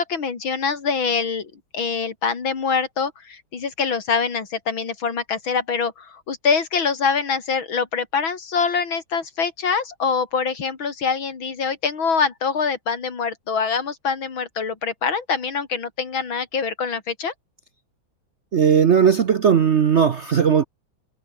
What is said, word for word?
que mencionas del el pan de muerto, dices que lo saben hacer también de forma casera, pero ustedes que lo saben hacer, ¿lo preparan solo en estas fechas? O, por ejemplo, si alguien dice: "Hoy tengo antojo de pan de muerto, hagamos pan de muerto", ¿lo preparan también aunque no tenga nada que ver con la fecha? Eh, no, en ese aspecto no, o sea, como